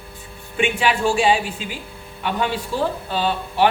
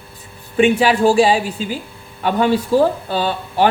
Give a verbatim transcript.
Spring charge हो गया है वी सी बी। अब हम इसको ऑन